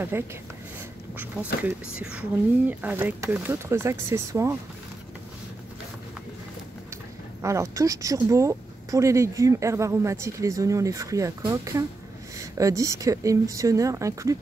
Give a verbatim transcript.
avec. Donc, je pense que c'est fourni avec d'autres accessoires. Alors, touche turbo pour les légumes, herbes aromatiques, les oignons, les fruits à coque. Euh, disque émulsionneur inclus